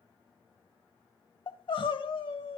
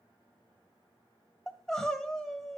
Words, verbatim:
(no speech)